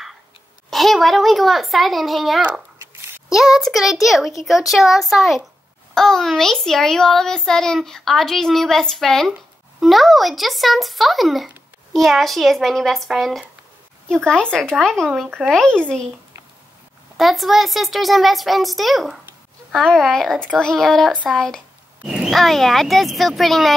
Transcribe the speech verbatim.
Hey, why don't we go outside and hang out? Yeah, that's a good idea. We could go chill outside. Oh, Macy, are you all of a sudden Audrey's new best friend? No, it just sounds fun. Yeah, she is my new best friend. You guys are driving me crazy. That's what sisters and best friends do. Alright, let's go hang out outside. Oh yeah, it does feel pretty nice.